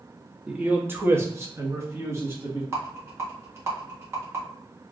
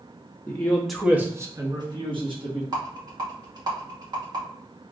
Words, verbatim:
The eel twists and refuses to be